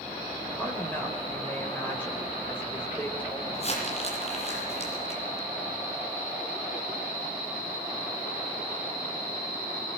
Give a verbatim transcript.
Hard enough, you may imagine, as his big told.